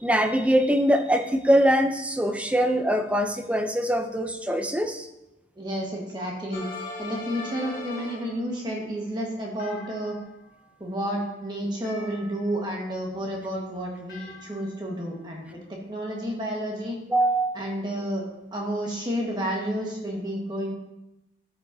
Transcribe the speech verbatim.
navigating the ethical and social uh, consequences of those choices? Yes, exactly. And the future of human evolution is less about uh, what nature will do and uh, more about what we choose to do. And with technology, biology, and uh, our shared values will be going